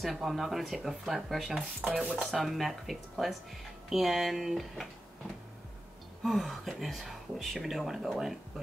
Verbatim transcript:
Simple. I'm not going to take a flat brush and spray it with some MAC Fix Plus. And oh goodness, which shimmer do I want to go in?